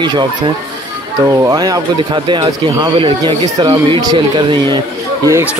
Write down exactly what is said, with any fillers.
की शॉप्स हैं। तो आए आपको दिखाते हैं आज की यहाँ पे लड़कियाँ किस तरह मीट सेल कर रही हैं। ये एक